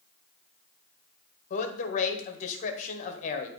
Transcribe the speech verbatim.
Hood the rate of description of area.